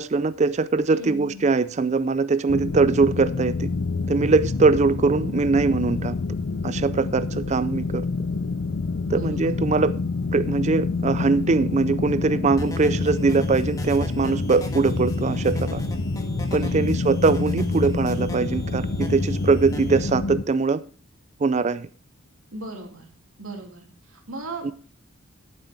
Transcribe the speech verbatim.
असलं ना, त्याच्याकडे जर ती गोष्टी आहेत, समजा मला त्याच्यामध्ये तडजोड करता येते, तर मी लगेच तडजोड करून मी नाही म्हणून टाकतो. अशा प्रकारचं काम मी करतो. तर म्हणजे तुम्हाला प्रे म्हणजे अ, हंटिंग म्हणजे कोणीतरी मागून प्रेशरच दिला पाहिजे, तेव्हाच माणूस प पुढे पळतो अशातला भाग. पण त्यांनी स्वतःहूनही पुढे पळायला पाहिजे, कारण की त्याचीच प्रगती त्या सातत्यामुळं होणार आहे. बरोबर, बरोबर. मग